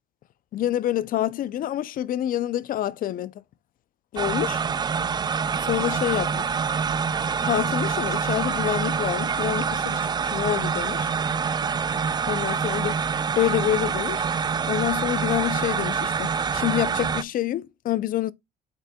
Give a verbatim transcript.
Gene böyle tatil günü ama şubenin yanındaki A T M'de olmuş. Sonra şey yapmış. Tatilmiş ama içeride güvenlik varmış. Güvenlik işte ne oldu demiş. Ondan sonra da böyle böyle demiş. Ondan sonra güvenlik şey demiş işte. Şimdi yapacak bir şey yok. Ama biz onu